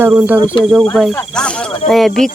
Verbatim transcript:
અંધારું અંધારું છે જો ભાઈ અહીંયા બીક